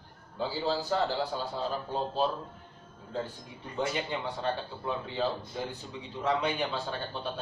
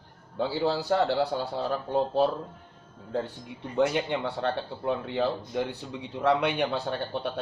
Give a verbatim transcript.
Bang Irwansyah adalah salah seorang pelopor dari segitu banyaknya masyarakat Kepulauan Riau, dari sebegitu ramainya masyarakat Kota